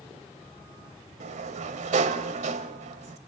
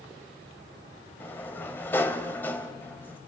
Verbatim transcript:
(no speech)